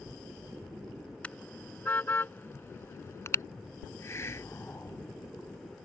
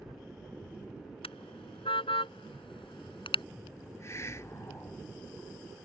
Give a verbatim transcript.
(no speech)